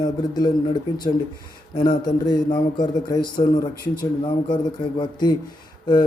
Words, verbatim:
అభివృద్ధిలో నడిపించండి. అయినా తండ్రి నామకార్థ క్రైస్తవులను రక్షించండి. నామకార్థ భక్తి